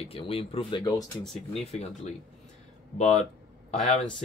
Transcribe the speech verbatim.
We improved the ghosting significantly, but I haven't seen